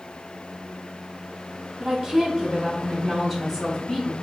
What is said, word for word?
But I can't give it up and acknowledge myself beaten.